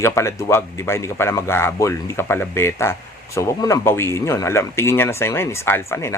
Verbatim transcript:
Hindi ka pala duwag, di ba? Hindi ka pala maghahabol, hindi ka pala beta. So, wag mo nang bawiin yun. Alam, tingin niya na sa'yo ngayon is alpha na eh.